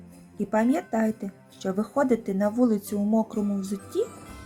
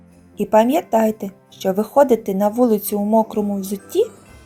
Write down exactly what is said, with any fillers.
І пам'ятайте, що виходити на вулицю у мокрому взутті